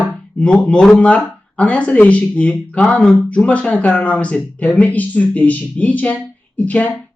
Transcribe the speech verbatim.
normlar, anayasa değişikliği, kanun, Cumhurbaşkanı kararnamesi, tevme iş tüzük değişikliği iken iken